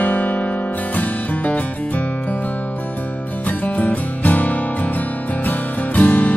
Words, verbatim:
(no speech)